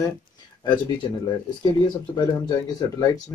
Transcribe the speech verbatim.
H D channel है। इसके लिए सबसे पहले हम जाएंगे सैटेलाइट्स में।